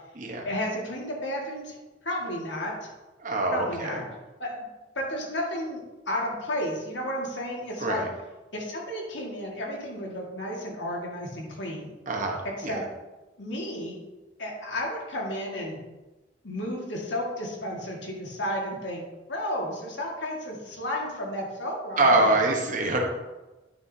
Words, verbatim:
Has it cleaned the bathrooms? Probably not. Probably not. But but there's nothing out of place, you know what I'm saying? It's like, Right. if somebody came in, everything would look nice and organized and clean, Uh-huh. Yeah. except me, eh, I would come in and move the soap dispenser to the side and think, "Gross, there's all kinds of slime from that soap Oh, going I everywhere." see.